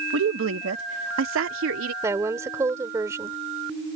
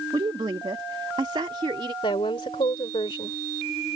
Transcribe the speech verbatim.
Would you believe it? I sat here eating the whimsical diversion.